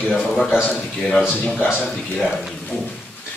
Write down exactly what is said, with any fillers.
Chiederà a Fabra Casa, li chiederà al segno casa, li chiederà a ningú.